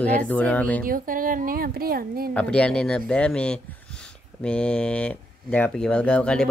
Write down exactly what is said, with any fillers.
හෙට දුවනවා මේ වීඩියෝ කරගන්නේ අපිට යන්නේ නැහැ. අපිට යන්නේ නැහැ බෑ මේ මේ දැන් අපි ගෙවල් ගාව කඩේ